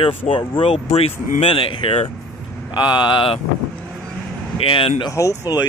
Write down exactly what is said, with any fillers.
here for a real brief minute here, uh, and hopefully